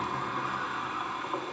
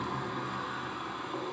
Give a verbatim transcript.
(no speech)